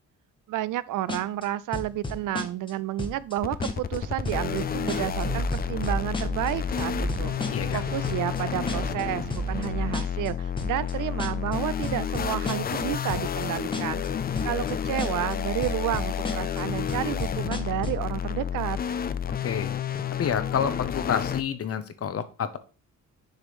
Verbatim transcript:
Banyak orang merasa lebih tenang dengan mengingat bahwa keputusan diambil itu berdasarkan pertimbangan terbaik saat itu. Iya ya. Fokus ya pada proses, bukan hanya hasil, dan terima bahwa tidak semua hal itu bisa dikendalikan. Kalau kecewa, beri ruang untuk perasaan dan cari dukungan dari orang terdekat. Oke. Tapi ya kalau konsultasi dengan psikolog atau